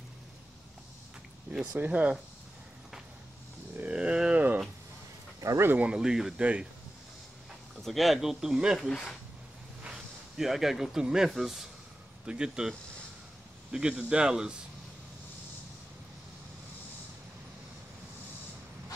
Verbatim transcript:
Yeah, say hi. Yeah. I really want to leave today. Because I got to go through Memphis. Yeah, I got to go through Memphis to get to, to get to Dallas.